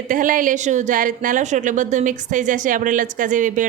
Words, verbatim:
રીતે હલાવી લેશું. જો આ રીતના હલાવશું એટલે બધું મિક્સ થઈ જશે આપણે લચકા જેવી ભેળ